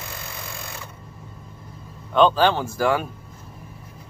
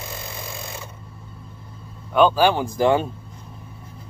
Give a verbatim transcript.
Oh, that one's done.